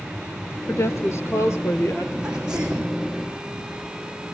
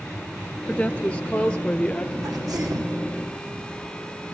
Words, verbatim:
Adapters, coils by the Adventist